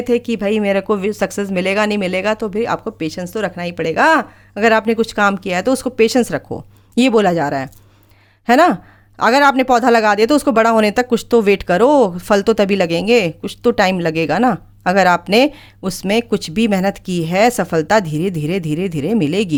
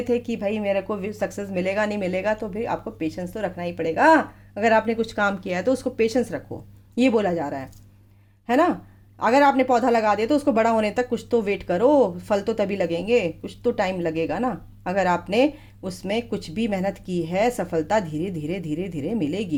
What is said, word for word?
थे कि भाई मेरे को सक्सेस मिलेगा नहीं मिलेगा, तो भाई आपको पेशेंस तो रखना ही पड़ेगा। अगर आपने कुछ काम किया है तो उसको पेशेंस रखो, ये बोला जा रहा है, है ना। अगर आपने पौधा लगा दिया तो उसको बड़ा होने तक कुछ तो वेट करो, फल तो तभी लगेंगे, कुछ तो टाइम लगेगा ना। अगर आपने उसमें कुछ भी मेहनत की है, सफलता धीरे धीरे धीरे धीरे मिलेगी।